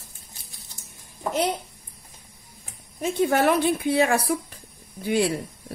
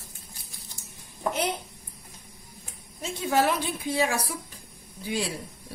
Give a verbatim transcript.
et l'équivalent d'une cuillère à soupe d'huile.